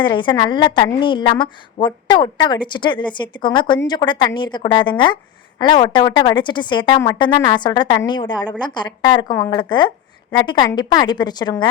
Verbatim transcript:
ரைஸை நல்லா தண்ணி இல்லாமல் ஒட்ட ஒட்ட வடிச்சிட்டு இதில் சேர்த்துக்கோங்க. கொஞ்சம் கூட தண்ணி இருக்கக்கூடாதுங்க. நல்லா ஒட்ட ஒட்ட வடிச்சிட்டு சேர்த்தா மட்டும்தான் நான் சொல்கிற தண்ணியோட அளவுலாம் கரெக்டாக இருக்கும் உங்களுக்கு. இல்லாட்டி கண்டிப்பாக அடி பிரிச்சிருங்க.